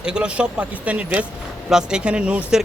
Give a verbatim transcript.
এগুলো সব Pakistani dress, plus এখানে নুটসের